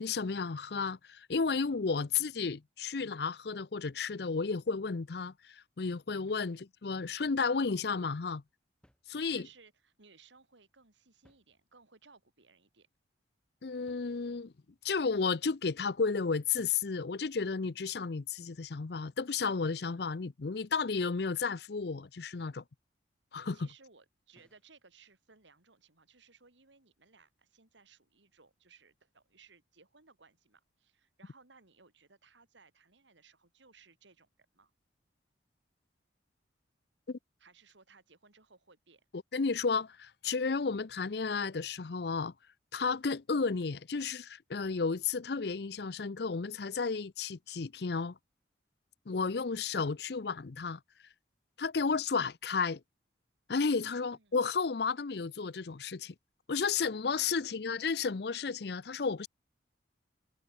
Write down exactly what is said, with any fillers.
你想不想喝啊？因为我自己去拿喝的或者吃的，我也会问他，我也会问，就说顺带问一下嘛哈。所以，就是女生会更细心一点，更会照顾别人一点。嗯，就我就给他归类为自私，我就觉得你只想你自己的想法，都不想我的想法，你你到底有没有在乎我？就是那种。其实我觉得这个是分两种情况，就是说，因为你们俩现在属于一种就是等于是结婚的关系嘛，然后那你有觉得他在谈恋爱的时候就是这种人吗？还是说他结婚之后会变？我跟你说，其实我们谈恋爱的时候啊，他更恶劣，就是呃有一次特别印象深刻，我们才在一起几天哦，我用手去挽他，他给我甩开，哎，他说我和我妈都没有做这种事情，我说什么事情啊？这是什么事情啊？他说我不。